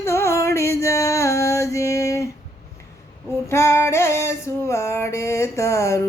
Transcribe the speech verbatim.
દોડી જાજે, ઉઠાડે સુવાડે તારું